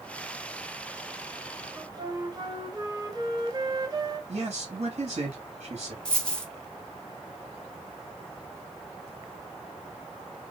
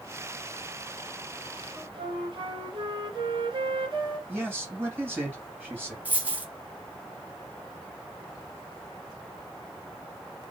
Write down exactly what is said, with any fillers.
Yes, what is it? She said.